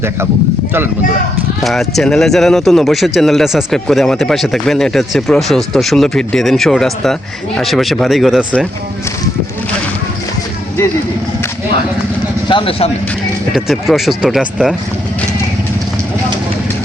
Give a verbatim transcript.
দেখাবো। চলেন বন্ধুরা, আর চ্যানেলে যারা নতুন অবশ্যই চ্যানেলটা সাবস্ক্রাইব করে আমাদের পাশে থাকবেন। এটা হচ্ছে প্রশস্ত ষোলো ফিট দিয়ে দিন শো রাস্তা, আশেপাশে ভারী ঘর আছে। জি জি জি সামনে সামনে এটা হচ্ছে প্রশস্ত রাস্তা।